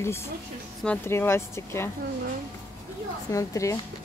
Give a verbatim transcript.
Смотри, ластики. Угу. Смотри.